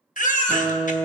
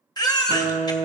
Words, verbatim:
(no speech)